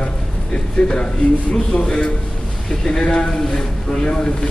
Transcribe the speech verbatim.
etcétera, incluso eh, que generan eh, problemas de